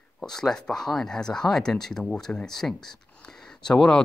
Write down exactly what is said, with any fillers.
what's left behind has a higher density than water, then it sinks. So what I'll